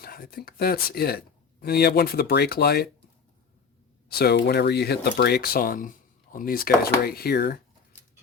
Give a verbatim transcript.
I think that's it. And you have one for the brake light. So whenever you hit the brakes on, on these guys right here,